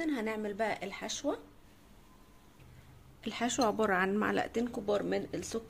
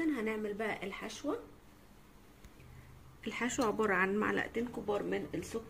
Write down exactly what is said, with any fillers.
هنعمل بقى الحشوة. الحشوة عبارة عن معلقتين كبار من السكر